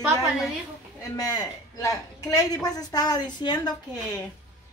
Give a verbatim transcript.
Papá le dijo. Me, la Cleidy pues estaba diciendo que